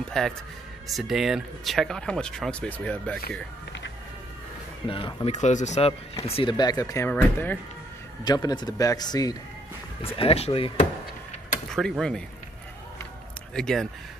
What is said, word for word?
compact sedan. Check out how much trunk space we have back here. Now, let me close this up. You can see the backup camera right there. Jumping into the back seat is actually pretty roomy. Again,